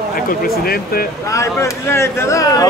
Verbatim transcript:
Ecco il presidente. Dai presidente, dai!